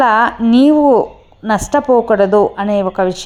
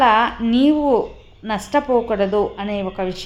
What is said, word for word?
ನೀವು నష్టపోకూడదు అనే ఒక విషయం